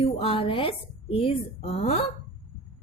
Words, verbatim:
Q R S is a